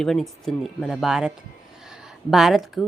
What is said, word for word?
విలువనిస్తుంది మన భారత్ భారత్కు